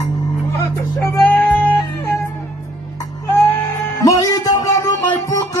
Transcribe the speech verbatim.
Moi,